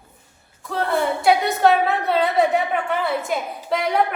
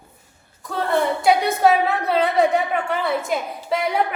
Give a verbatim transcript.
ચતુષ્કોણમાં ઘણા બધા પ્રકાર હોય છે. પહેલો